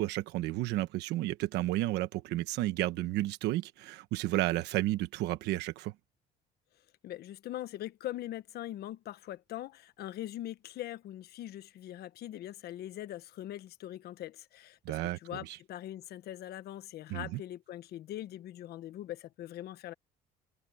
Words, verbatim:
à chaque rendez-vous, j'ai l'impression. Il y a peut-être un moyen, voilà, pour que le médecin, il garde mieux l'historique? Ou c'est, voilà, à la famille de tout rappeler à chaque fois? Eh beh, justement, c'est vrai que comme les médecins, ils manquent parfois de temps, un résumé clair ou une fiche de suivi rapide, eh bien, ça les aide à se remettre l'historique en tête. Parce que tu D'accord, vois, oui. préparer une synthèse à l'avance et Mmh. rappeler les points clés dès le début du rendez-vous, bah, ça peut vraiment faire la